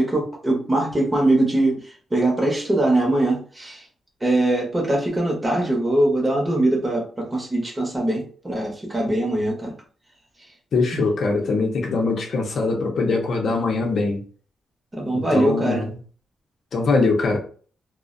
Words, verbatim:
que eu, eu marquei com um amigo de pegar pra estudar, né, amanhã. É, pô, tá ficando tarde, eu vou, vou dar uma dormida pra, pra conseguir descansar bem, pra ficar bem amanhã, cara. Fechou, cara. Eu também tenho que dar uma descansada para poder acordar amanhã bem. Tá bom, valeu, cara. Então, então valeu, cara.